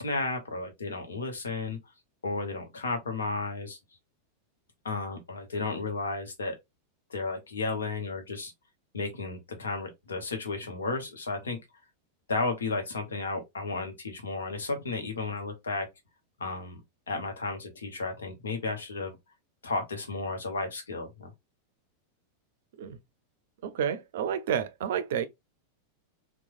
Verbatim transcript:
snap, or like they don't listen, or they don't compromise, um, or like they don't realize that they're like yelling or just making the conver- the situation worse. So I think that would be like something I I want to teach more, and it's something that even when I look back um, at my time as a teacher, I think maybe I should have taught this more as a life skill. You know? Mm. Okay, I like that. I like that.